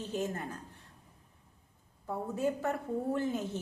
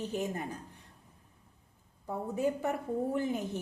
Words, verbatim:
है എന്നാണ്. പൗധേ പർ ഫൂൽ നഹി